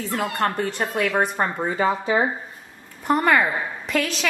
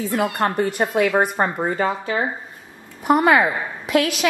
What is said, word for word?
Seasonal kombucha flavors from Brew Doctor. Palmer, patient.